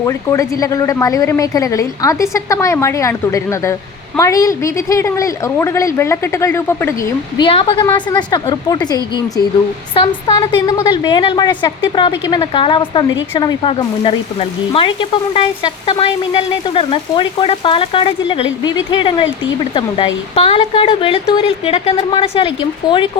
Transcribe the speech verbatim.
കോഴിക്കോട് ജില്ലകളുടെ മലയോര മേഖലകളിൽ അതിശക്തമായ മഴയാണ് തുടരുന്നത്. മഴയിൽ വിവിധയിടങ്ങളിൽ റോഡുകളിൽ വെള്ളക്കെട്ടുകൾ രൂപപ്പെടുകയും വ്യാപക നാശനഷ്ടം റിപ്പോർട്ട് ചെയ്യുകയും ചെയ്തു. സംസ്ഥാനത്ത് ഇന്നു മുതൽ വേനൽ മഴ ശക്തി പ്രാപിക്കുമെന്ന് കാലാവസ്ഥാ നിരീക്ഷണ വിഭാഗം മുന്നറിയിപ്പ് നൽകി. മഴയ്ക്കൊപ്പമുണ്ടായ ശക്തമായ മിന്നലിനെ തുടർന്ന് കോഴിക്കോട്, പാലക്കാട് ജില്ലകളിൽ വിവിധയിടങ്ങളിൽ തീപിടുത്തമുണ്ടായി. പാലക്കാട് വെളുത്തൂരിൽ കിടക്ക നിർമ്മാണശാലയ്ക്കും കോഴിക്കോട്